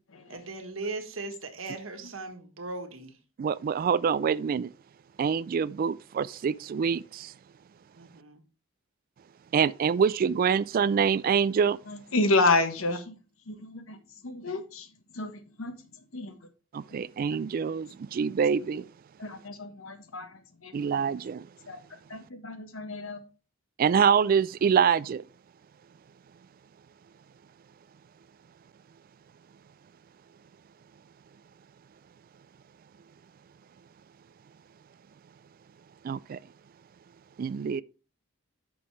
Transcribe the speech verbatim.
And then Liz says to add her son Brody. What, what, hold on, wait a minute. Angel Boot for six weeks. Mm-hmm. And and what's your grandson name, Angel? Elijah. Okay, Angel's G Baby. Elijah. And how old is Elijah? Okay. And Liz.